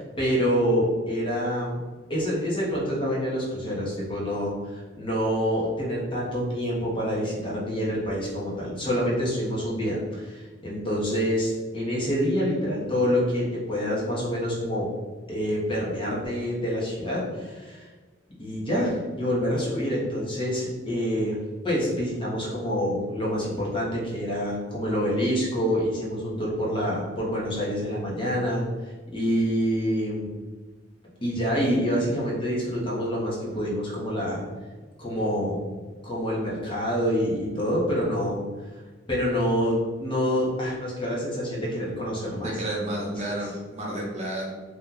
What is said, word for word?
pero era, ese, ese de pronto es la vaina de los cruceros, tipo, no, no tener tanto tiempo para visitar bien el país como tal. Solamente estuvimos un día. Entonces, en ese día, literal, todo lo que te puedas más o menos como eh, permear de, de la ciudad y ya, y volver a subir. Entonces, eh, pues visitamos como lo más importante que era como el obelisco, hicimos un tour por la, por Buenos Aires en la mañana y, y ya, y, y básicamente disfrutamos lo más que pudimos como la, como, como el mercado y, y todo, pero no, pero no, no, ah, nos quedó la sensación de querer conocer De más. creer más, claro. Mar del Plata.